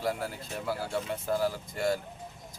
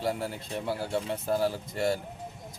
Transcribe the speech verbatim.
అందరినీ క్షేమంగా గమ్యస్థానాలకు చేయాలి.